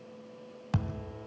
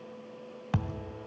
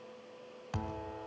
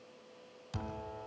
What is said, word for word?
(no speech)